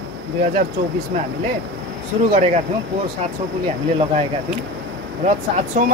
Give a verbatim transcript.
दुई हजार चौबिसमा हामीले सुरु गरेका थियौँ। पोहोर सात सौ कुली हामीले लगाएका थियौँ र सात सौमा